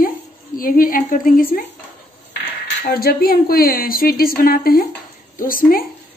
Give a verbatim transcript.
ये भी ऐड कर देंगे इसमें। और जब भी हम कोई स्वीट डिश बनाते हैं तो उसमें